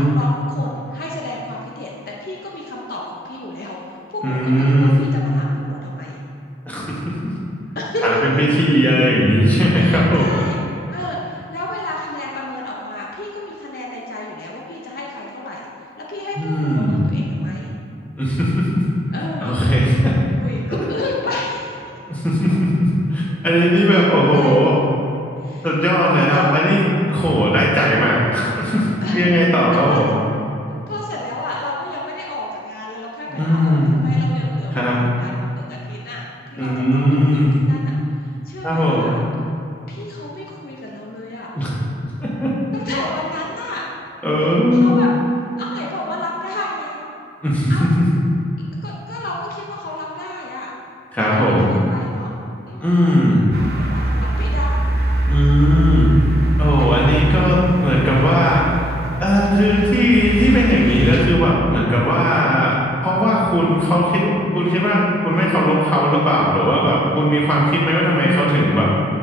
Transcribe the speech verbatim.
น้องๆทุกคนให้แสดงความคิดเห็นแต่พี่ก็มีคำตอบของพี่อยู่แล้วพวกอืหนูก็ไม่รู้ว่าพี่จะมามถามพวกหนูทำไมอาจจะเป็นพิธีอะไรอย่างงี้ใช่ไหมครับผใช่มเออแล้วเวลาคะแนนประเมินออกมาพี่ก็มีคะแนนในใจอยู่แล้วว่าพี่จะให้ใครเท่าไรแล้วพี่ให้อืพวกหนูมประเมินตัวเองทำไมเออโอเค อุ๊ยก็อึ้งไปอันนี้นี่แบบโอ้โฮสุดยอดเลยครับอันนี้โอ้โฮได้ใจมากยังไงต่อครับผมพอเสร็จแล้วอะเราก็ยังไม่ได้ออกจากงานเลยเราแค่ไปอืมพักเลยใช่ไหมเรายังเหลือครับเวลาทำงานอีกหนึ่งอาทิตย์อะที่อืเราจะต้องอยู่มที่นั่นน่ะเชื่อครับไหมว่าผมพี่เขาไม่คุยกับเราเลยอะตั้งแต่วันนั้นน่ะเอเขาแบบออ้าวไหนบอกว่ารับได้ไงอ้าวก็ก็เราก็คิดว่าเขารับได้อะครับผแต่ไม่เป็นมไรเนาะอือืมมรับไม่ได้อืมโอ้โฮอันนี้ก็เหมือนกับว่าเออคือที่ที่เป็นอย่างงี้ก็คือแบบเหมือนกับว่าเพราะว่าคุณเขาคิดคุณคิดว่าคุณไม่เคารพเขาหรือเปล่าหรือว่าแบบคุณมีความคิดไหมว่าทำไมเขาถึงแบบ